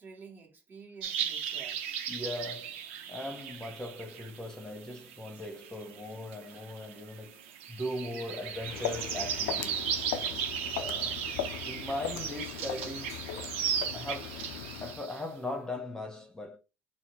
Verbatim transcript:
thrilling experience in itself. Yeah, I'm much of a chill person. I just want to explore more and more and you know like do more adventurous activities. Uh, in my list, I think I have I've not- I have not done much, but